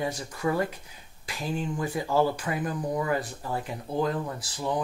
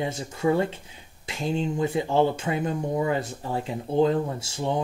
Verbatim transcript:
as acrylic, painting with it alla prima more as like an oil and slowing